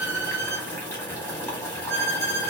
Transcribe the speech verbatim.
(no speech)